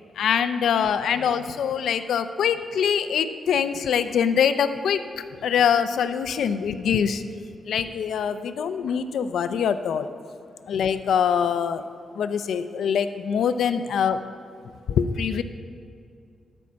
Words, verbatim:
and uh, and also like uh, quickly it thinks like generate a quick uh, solution it gives, like uh, we don't need to worry at all, like uh, what we say, like more than uh, previous